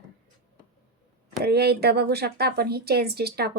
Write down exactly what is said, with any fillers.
तर या इथं बघू शकता आपण ही चेन स्टिच टाकून